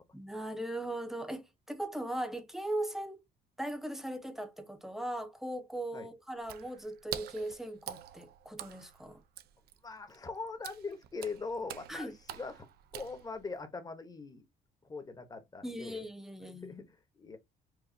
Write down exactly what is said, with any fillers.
なるほど。え、ってことは、理系をせん、大学でされてたってことは、高はい。校からもずっと理系専攻ってことですか？まあ、そうなんですけれど、はい。私はそこまで頭のいい方じゃなかったいんで、えいえいえいえいえいえ。いや